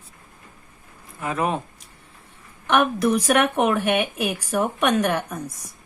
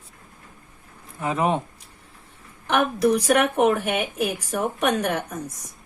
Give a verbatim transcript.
अब दूसरा कोड है एक सौ पंद्रह अंश।